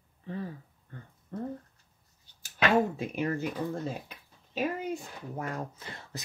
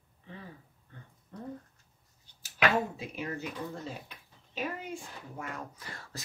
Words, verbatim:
Mm, mm, mm. Oh, the energy on the deck. Aries, wow. Let's